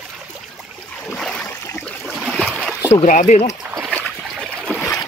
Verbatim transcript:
So grabe, no?